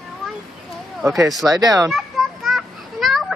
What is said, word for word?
Okay, slide down.